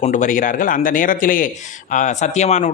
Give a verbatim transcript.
கொண்டு வருகிறார்கள். அந்த நேரத்திலேயே சத்தியவான்